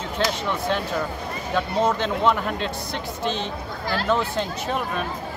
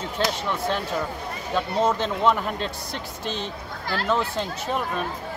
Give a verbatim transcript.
Educational Center that more than one hundred sixty innocent children